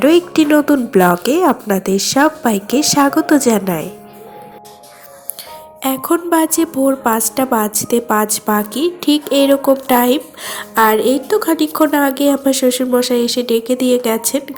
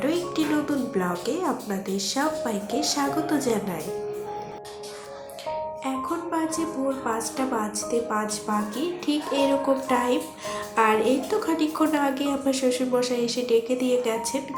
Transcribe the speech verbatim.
আরও একটি নতুন ব্লগে আপনাদের সবাইকে স্বাগত জানাই। এখন বাজে ভোর পাঁচটা বাজতে পাঁচ বাকি, ঠিক এইরকম টাইম। আর এই তো খানিকক্ষণ আগে আমার শ্বশুরমশাই এসে ডেকে দিয়ে গেছেন